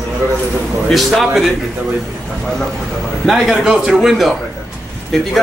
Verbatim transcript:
You're stopping it. Now you got to go to the window. If you got